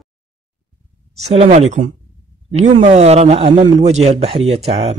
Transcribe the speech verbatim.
السلام عليكم. اليوم رانا امام الواجهه البحريه تاع